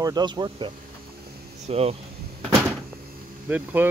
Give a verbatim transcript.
It does work though. So lid closed.